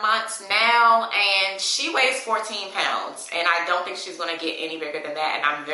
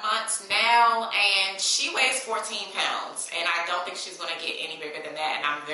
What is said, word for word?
months now, and she weighs fourteen pounds, and I don't think she's going to get any bigger than that, and I'm very